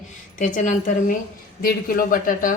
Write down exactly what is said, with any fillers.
त्याच्यानंतर मी दीड किलो बटाटा